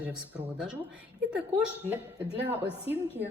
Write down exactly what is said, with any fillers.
з продажу, і також для, для оцінки